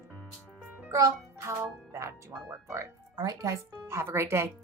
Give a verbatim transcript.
Girl, how bad do you want to work for it? All right, guys, have a great day.